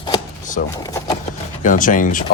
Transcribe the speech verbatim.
So, gonna change